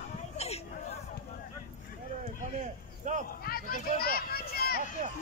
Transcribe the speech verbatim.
Allez, allez, stop.